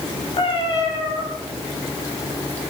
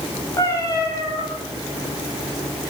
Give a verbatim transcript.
(no speech)